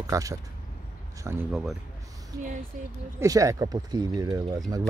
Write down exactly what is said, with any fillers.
Kását. Sanyi Babari. Milyen szép volt. És elkapott kívülről, az meg.